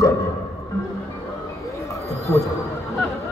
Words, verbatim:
过奖。